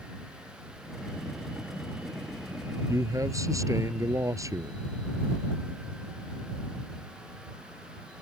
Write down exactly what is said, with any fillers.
You have sustained a loss here.